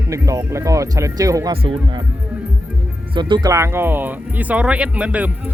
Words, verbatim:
หนึ่งดอกแล้วก็ Challenger หกห้าศูนย์นะครับส่วนตู้กลางก็ อี สองร้อยเอสเหมือนเดิม